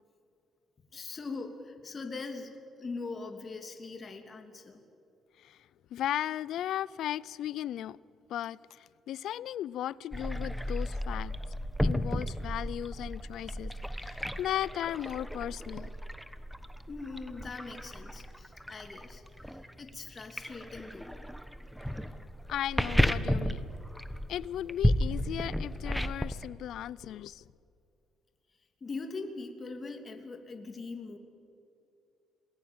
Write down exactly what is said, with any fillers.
So, so there's no obviously right answer. Well, there are facts we can know, but deciding what to do with those facts involves values and choices that are more personal. Hmm, that makes sense, I guess. It's frustrating though. I know what you mean. It would be easier if there were simple answers. Do you think people will ever agree more?